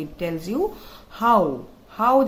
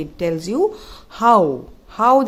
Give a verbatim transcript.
It tells you how. How